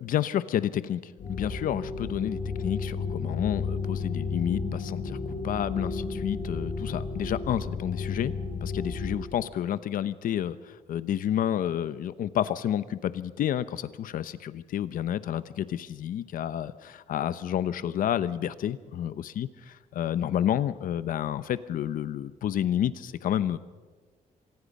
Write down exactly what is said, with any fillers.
Bien sûr qu'il y a des techniques. Bien sûr, je peux donner des techniques sur comment, heu, poser des limites, pas se sentir coupable, ainsi de suite, heu, tout ça. Déjà un, ça dépend des sujets, parce qu'il y a des sujets où je pense que l'intégralité, heu heu, des humains, heu, ils ont pas forcément de culpabilité, hein, quand ça touche à la sécurité, au bien-être, à l'intégrité physique, à à à ce genre de choses-là, à la liberté, heu, aussi. Heu, normalement, heu, ben, en fait, le le le poser une limite, c'est quand même